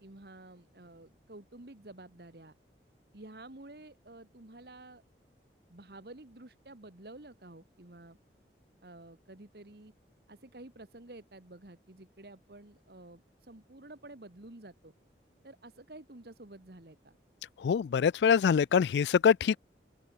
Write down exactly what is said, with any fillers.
किंवा अ, कौटुंबिक जबाबदाऱ्या ह्यामुळे अ, तुम्हाला भावनिकदृष्ट्या बदलवलं का हो? किंवा अ, कधीतरी असे काही प्रसंग येतात बघा, की जिकडे आपण अ, संपूर्णपणे बदलून जातो. तर असं काही तुमच्यासोबत झालंय का? हो, बऱ्याच वेळा झालंय. कारण हे सगळं ठीक